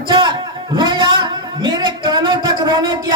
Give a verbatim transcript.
अच्छा रोया, मेरे कानों तक रोने की